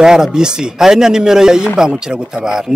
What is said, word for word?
R B C hari na nimero y'imbangukira gutabara